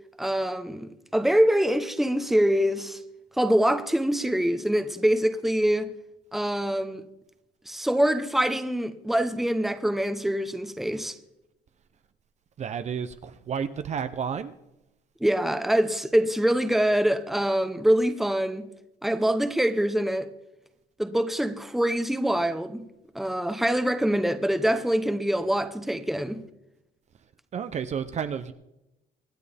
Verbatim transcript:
um, a very, very interesting series called the Locked Tomb series, and it's basically um, sword-fighting lesbian necromancers in space. That is quite the tagline. Yeah, it's it's really good, um, really fun. I love the characters in it. The books are crazy wild. Uh, highly recommend it, but it definitely can be a lot to take in. Okay, so it's kind of